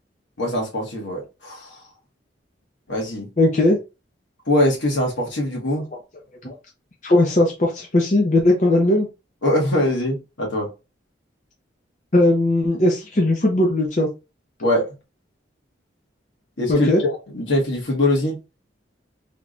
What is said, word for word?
Moi, c'est un sportif, ouais. Vas-y. Ok. Ouais, est-ce que c'est un sportif du coup? Ouais, c'est un sportif aussi, bien d'accord qu'on a le même. Ouais, vas-y. À toi. Euh, est-ce qu'il fait du football, le tien? Ouais. Est-ce que le tien Ok. le tien, il fait du football aussi?